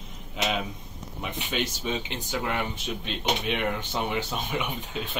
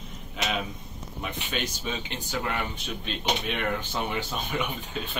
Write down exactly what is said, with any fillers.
Um, my Facebook, Instagram should be over here or somewhere, somewhere over there.